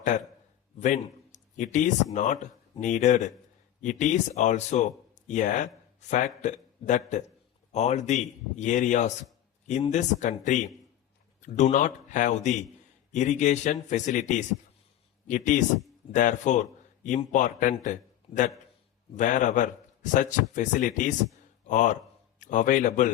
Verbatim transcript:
after. When it is not needed, it is also a fact that all the areas in this country do not have the irrigation facilities. It is therefore important that wherever such facilities are available,